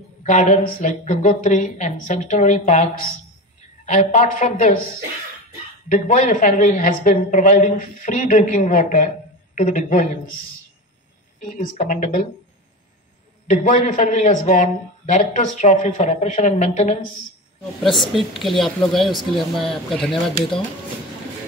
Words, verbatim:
gardens like Gangotri and centenary parks. And apart from this, Digboi Refinery has been providing free drinking water to the Digboians. It is commendable. Digboi Refinery has won Director's Trophy for Operation and Maintenance. Press meet के लिए आप लोग आए, उसके लिए मैं आपका धन्यवाद देता हूँ।